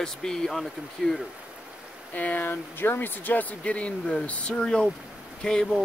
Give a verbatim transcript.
U S B on the computer. And Jeremy suggested getting the serial cable